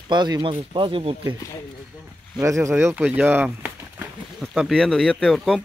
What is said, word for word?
espacio y más espacio, porque gracias a Dios pues ya nos están pidiendo. Y este horcón